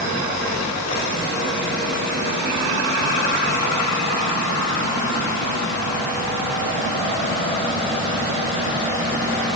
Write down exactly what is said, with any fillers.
(no speech)